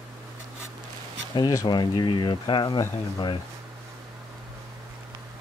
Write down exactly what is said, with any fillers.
I just want to give you a pat on the head, bud.